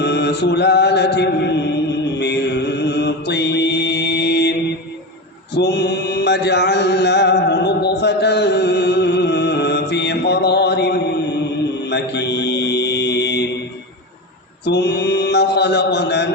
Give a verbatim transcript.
سلالة من طين ثم جعلناه نطفة في قرار مكين ثم خلقنا